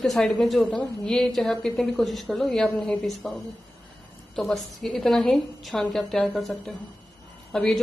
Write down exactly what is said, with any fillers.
के साइड में जो होता है ना, ये चाहे आप कितनी भी कोशिश कर लो, ये आप नहीं पीस पाओगे। तो बस ये इतना ही छान के आप तैयार कर सकते हो। अब ये जो